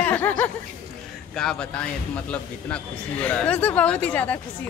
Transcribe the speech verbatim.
क्या बताएं, मतलब इतना खुशी हो रहा है दोस्तों, बहुत ही ज्यादा खुशी